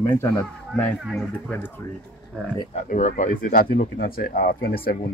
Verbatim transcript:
You mentioned that nineteen will be twenty-three uh, at the workout. Is it that you're looking at say uh, twenty-seven?